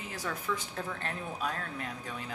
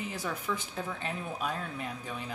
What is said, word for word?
is our first ever annual Ironman going